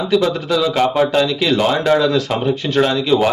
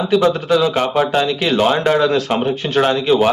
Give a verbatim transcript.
శాంతి భద్రతలను కాపాడటానికి, law and order ని సంరక్షించడానికి